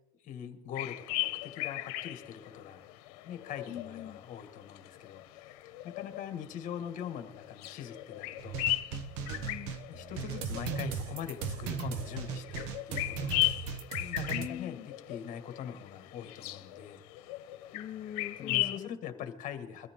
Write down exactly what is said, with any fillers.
ゴールとか目的がはっきりしていることが、ね、会議とかでは多いと思うんですけど、なかなか日常の業務の中の指示ってなると、一つずつ毎回ここまで作り込んで準備してっていうことがなかなかねできていないことの方が多いと思うので、うん、そうするとやっぱり会議で発